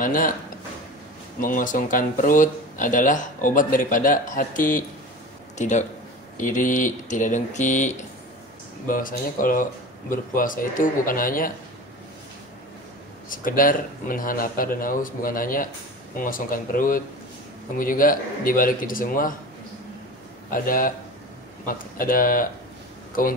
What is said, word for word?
Karena mengosongkan perut adalah obat daripada hati, tidak iri, tidak dengki. Bahwasanya kalau berpuasa itu bukan hanya sekedar menahan lapar dan haus, bukan hanya mengosongkan perut, namun juga di balik itu semua ada ada keuntungan.